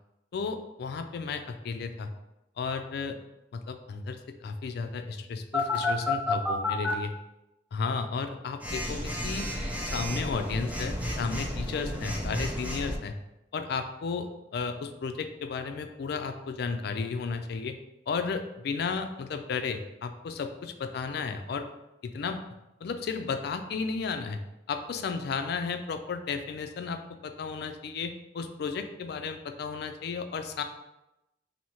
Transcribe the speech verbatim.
तो वहाँ पे मैं अकेले था और मतलब अंदर से काफ़ी ज़्यादा स्ट्रेसफुल सिचुएशन था वो मेरे लिए। हाँ, और आप देखोगे कि सामने ऑडियंस है, सामने टीचर्स हैं, सारे सीनियर्स हैं और आपको अ, उस प्रोजेक्ट के बारे में पूरा आपको जानकारी भी होना चाहिए और बिना मतलब डरे आपको सब कुछ बताना है और इतना मतलब सिर्फ़ बता के ही नहीं आना है, आपको समझाना है, प्रॉपर डेफ़िनेशन आपको पता होना चाहिए, उस प्रोजेक्ट के बारे में पता होना चाहिए और सा